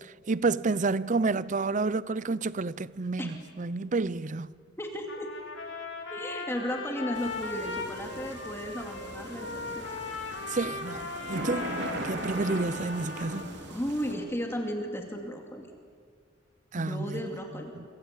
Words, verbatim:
Y pues pensar en comer a toda hora brócoli con chocolate, menos, no hay ni peligro. El brócoli no es lo tuyo, el chocolate puedes abandonarlo enseguida. Sí, no. ¿Y tú? ¿Qué preferirías en ese caso? Uy, es que yo también detesto el brócoli. Ah, Yo odio el bueno. brócoli.